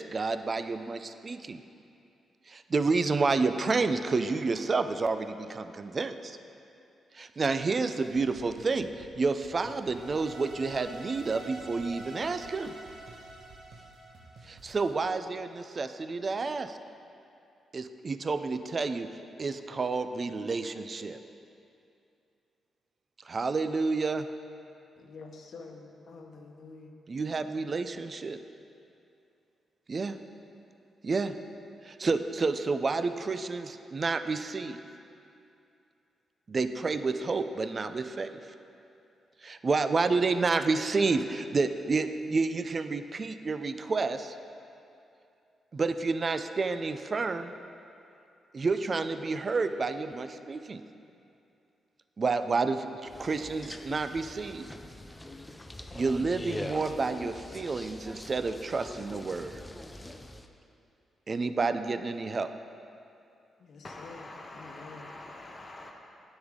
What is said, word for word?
God by your much speaking. The reason why you're praying is because you yourself has already become convinced. Now, here's the beautiful thing. Your Father knows what you have need of before you even ask him. So why is there a necessity to ask? It's, he told me to tell you, it's called relationship. Hallelujah. Yes, sir. Hallelujah. You have relationship. Yeah. Yeah. So, so, so why do Christians not receive? They pray with hope, but not with faith. Why, why do they not receive? That you, you, you can repeat your request, but if you're not standing firm, you're trying to be heard by your much speaking. Why, why do Christians not receive? You're living yeah. more by your feelings instead of trusting the word. Anybody getting any help? Yes, sir.